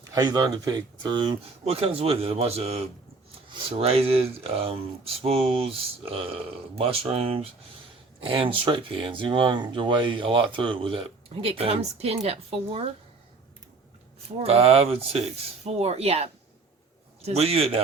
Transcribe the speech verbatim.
how you learn to pick through what comes with it. A bunch of serrated um, spools, uh, mushrooms, and straight pins. You learn your way a lot through it with that. I think it thing. comes pinned at four. Four. Five and six. Four, yeah. Just, Where you at now?